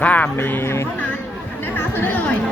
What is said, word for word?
ถ้ามีนะคะซื้อได้เลย